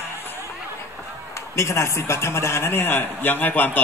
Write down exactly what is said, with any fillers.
นี่ขนาดสิบบาทธรรมดานะเนี่ยยังให้ความต่อ